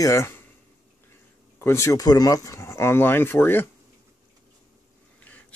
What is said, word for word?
Yeah, Quincy will put them up online for you.